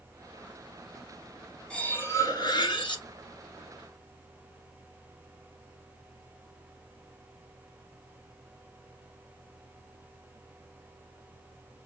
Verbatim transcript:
(no speech)